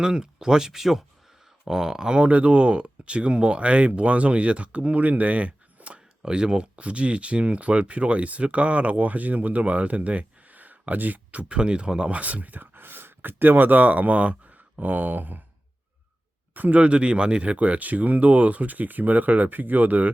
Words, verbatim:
는 구하십시오. 어, 아무래도 지금 뭐 아이 무한성 이제 다 끝물인데 어, 이제 뭐 굳이 짐 구할 필요가 있을까라고 하시는 분들 많을 텐데 아직 두 편이 더 남았습니다. 그때마다 아마 어, 품절들이 많이 될 거예요. 지금도 솔직히 귀멸의 칼날 피규어들